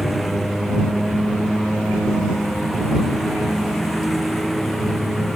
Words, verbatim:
(no speech)